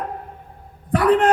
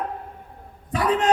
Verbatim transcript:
জালিমের